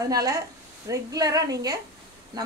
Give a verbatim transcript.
அதனால் ரெகுலராக நீங்கள்